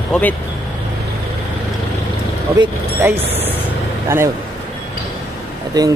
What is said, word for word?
Obit. Obit, guys. Ano yun? Ito yung